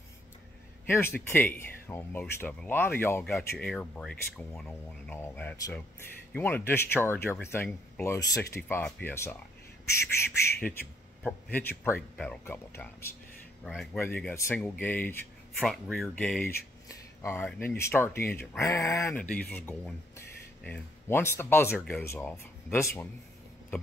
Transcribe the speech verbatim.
here's the key on most of it. A lot of y'all got your air brakes going on and all that, so you want to discharge everything below sixty-five P S I. Psh, psh, psh, hit your hit your brake pedal a couple times, right? Whether you got single gauge, front and rear gauge. All right, and then you start the engine, and the diesel's going. And once the buzzer goes off, this one,